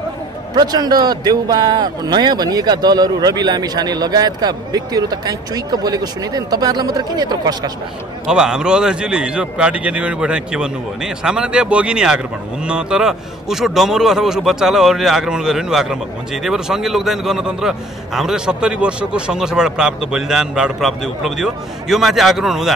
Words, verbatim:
प्रचण्ड देउबा नयाँ भनिएका दलहरू रवि लामिछाने लगायतका व्यक्तिहरू त काहीँ चुइक्क बोलेको सुनिँदैन। तपाईँहरूलाई मात्र किन यत्रो खसखस भयो? अब हाम्रो अध्यक्षजीले हिजो पार्टी केन्द्रीय बैठकमा के भन्नुभयो भने सामान्यतया बगिनी आक्रमण हुन्न, तर उसको डमरू अथवा उसको बच्चालाई अरूले आक्रमण गर्यो भने आक्रमक हुन्छ। त्यही भएर सङ्घीय लोकतान्त्रिक गणतन्त्र हाम्रो सत्तरी वर्षको सङ्घर्षबाट प्राप्त बलिदानबाट प्राप्त उपलब्धि हो। यो माथि आक्रमण हुँदा